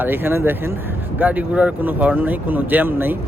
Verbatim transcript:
আর এখানে দেখেন গাড়ি ঘোড়ার কোনো হর্ন নেই, কোনো জ্যাম নেই।